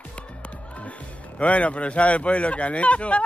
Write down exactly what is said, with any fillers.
Bueno, pero ya después de lo que han hecho...